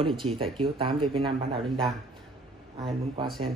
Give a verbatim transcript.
Địa chỉ tại kiosk tám vê pê năm bán đảo Linh Đàm. Ai muốn qua xem